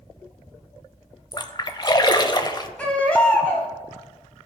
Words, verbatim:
(no speech)